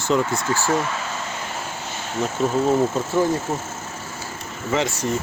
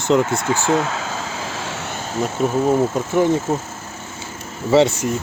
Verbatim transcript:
Сороківських сил на круговому партроніку версії